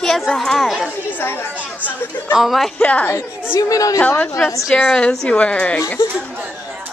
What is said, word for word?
He has a head. Oh my god. Zoom in on his How much mascara is he wearing?